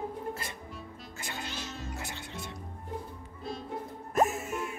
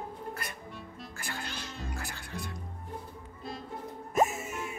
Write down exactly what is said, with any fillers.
가자 가자 가자 가자 가자 가자.